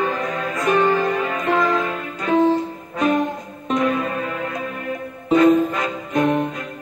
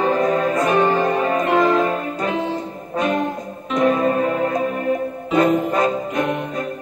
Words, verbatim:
(no speech)